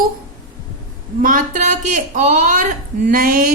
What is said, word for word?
मात्रा के और नए